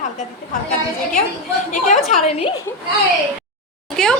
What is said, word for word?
হালকা দিতে হালকা দিতে কেউ কেউ ছাড়েনি কেউ